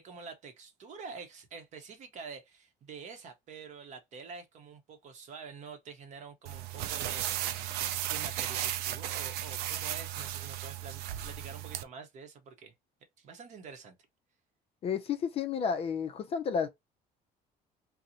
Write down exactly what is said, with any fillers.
como la textura ex- específica de, de esa, pero la tela es como un poco suave, no te genera un, como un poco de, de material puro, o, o cómo es, no sé si me puedes pla- platicar un poquito más de eso, porque es bastante interesante. Eh, sí, sí, sí, mira, eh, justamente la